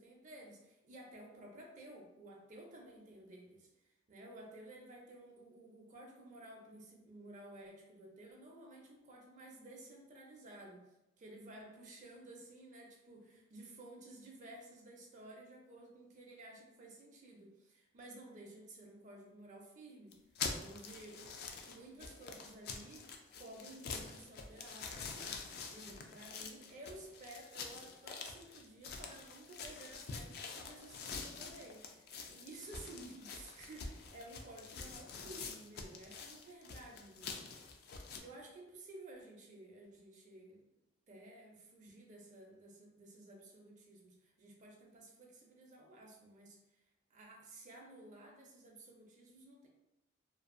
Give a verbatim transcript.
tem o deles. E até o próprio ateu. O ateu também tem o deles. Né? O ateu ele vai ter um, o, o código moral, o princípio moral ético do ateu, normalmente um código mais descentralizado, que ele vai puxando assim, né, tipo, de fontes diversas da história de acordo com o que ele acha que faz sentido. Mas não deixa de ser um código moral firme, onde muitas coisas ali podem ser alteradas. E para mim, eu espero que todos os cinco dias para nunca perder a fé de isso sim, é um código moral firme, né? É verdade. Eu acho que é impossível a gente, a gente até fugir dessa, dessa, desses absolutismos. A gente pode tentar se flexibilizar ao máximo, mas a, se anular desses absolutismos não tem